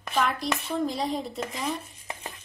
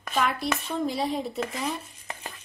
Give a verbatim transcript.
கால் teaspoon மிளகு எடுத்துருக்கேன்.